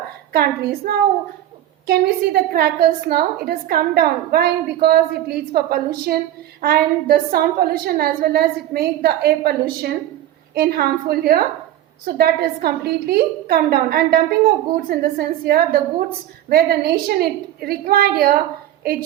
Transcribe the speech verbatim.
countries. Now, can we see the crackers now? It has come down. Why? Because it leads for pollution, and the sound pollution as well as it make the air pollution in harmful here. So that is completely come down. And dumping of goods in the sense here, the goods where the nation it required here,